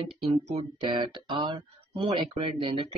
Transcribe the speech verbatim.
input that are more accurate than the